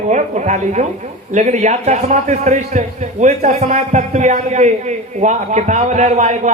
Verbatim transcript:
उठा लीजिए, लेकिन या चश्मा श्रेष्ठ वो चश्मा तत्व ज्ञान के किताब